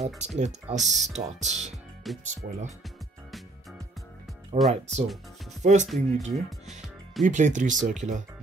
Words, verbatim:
But let us start. Oops, spoiler. Alright, so the first thing we do, we play three circular.